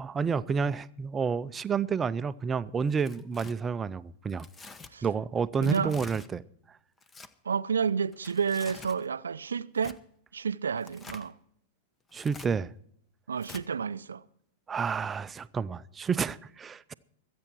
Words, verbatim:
아니야, 그냥 해- 어 시간대가 아니라 그냥 언제 많이 사용하냐고. 그냥 너가 어떤 그냥 행동을 할 때. 어 그냥 이제 집에서 약간 쉴 때? 쉴 때 하지. 어. 쉴 때. 어, 쉴 때 많이 써. 아, 잠깐만. 쉴 때.